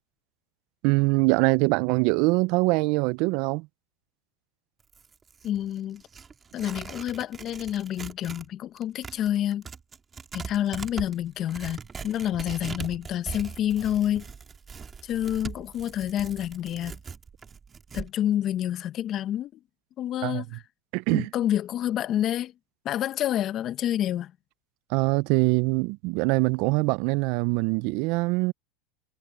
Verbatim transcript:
Ừm, dạo này thì bạn còn giữ thói quen như hồi trước nữa không? Ừm, Dạo này mình cũng hơi bận nên nên là mình kiểu mình cũng không thích chơi um, thể thao lắm. Bây giờ mình kiểu là lúc nào mà rảnh rảnh là mình toàn xem phim thôi, chứ cũng không có thời gian rảnh để à, tập trung về nhiều sở thích lắm. Không À. có, công việc cũng hơi bận đấy. Bạn vẫn chơi à? Bạn vẫn chơi đều à? Ờ, thì dạo này mình cũng hơi bận nên là mình chỉ